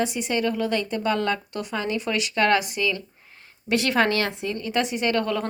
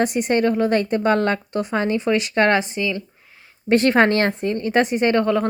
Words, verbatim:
সিসাইর হলো যাইতে ভাল লাগতো, পানি পরিষ্কার আছিল, বেশি পানি আছিল। ইটা সিসাইর হলো